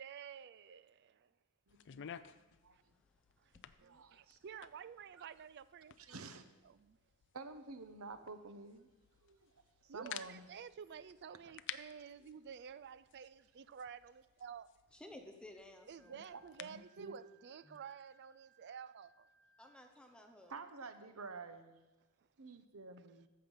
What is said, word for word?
ايش منك؟ Yeah, why you ain't invite none of your friends? Tell them people not fuck with me. Some of them. Said you made so many friends. You was in everybody's face, dick riding on this album. She need to sit down. Exactly, Daddy. She was dick riding on this album. I'm not talking about her. How was I dick riding? Please tell me.